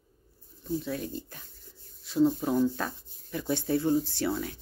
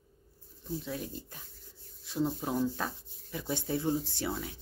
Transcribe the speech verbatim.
punto delle dita. Sono pronta per questa evoluzione.